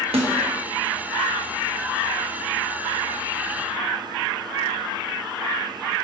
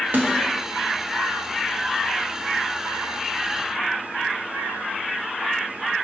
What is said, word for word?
(no speech)